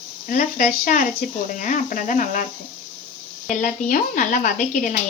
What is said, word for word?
நல்லா ஃப்ரெஷ்ஷாக அரைச்சி போடுங்க, அப்படின்னா தான் நல்லாயிருக்கும். எல்லாத்தையும் நல்லா வதக்கிடலாம்.